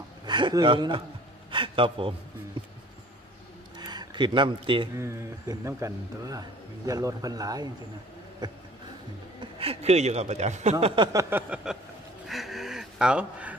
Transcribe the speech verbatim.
คืออย่างนี้เนาะครับผมขึ้นน้ำตีขึ้นน้ำกันตัวอย่าลดเพิ่นหลายจริงๆนะคืออยู่กับอาจารย์เอา